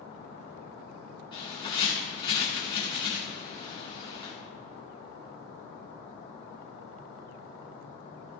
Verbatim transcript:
(no speech)